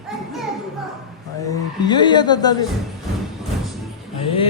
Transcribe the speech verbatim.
ਹਾਏ ਕੀ ਹੋਈ ਆ ਦਾਦਾ ਦੇ ਹਾਏ